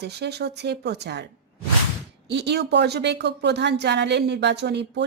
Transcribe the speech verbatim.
শেষ হচ্ছে প্রচার। ইইউ পর্যবেক্ষক প্রধান জানালেন নির্বাচনী